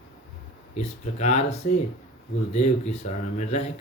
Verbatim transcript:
इस प्रकार से गुरुदेव की शरण में रह